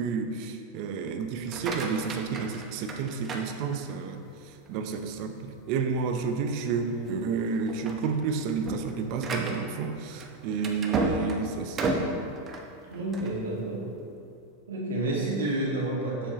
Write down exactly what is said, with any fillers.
euh, difficile de s'affronter dans certaines circonstances euh, dans cette salle. Et moi, aujourd'hui, je, euh, je prends plus l'éducation de base pour mon enfant. Et ça, c'est... Ok, ok, merci de d'avoir partagé.